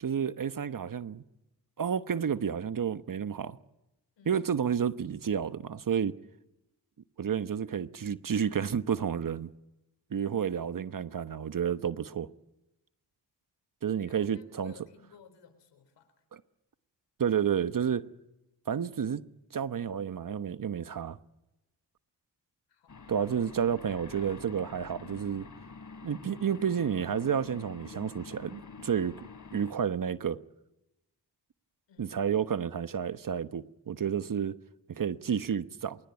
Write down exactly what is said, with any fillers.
就是 A 上一个好像哦跟这个比好像就没那么好，因为这东西就是比较的嘛，所以我觉得你就是可以继续继续跟不同的人约会聊天看看啊，我觉得都不错。就是你可以去从这，我有听过这种说法。对对对，就是反正只是交朋友而已嘛，又没又没差。对啊，就是交交朋友，我觉得这个还好，就是你毕因为毕竟你还是要先从你相处起来最愉愉快的那一个，你才有可能谈下一下一步。我觉得是你可以继续找，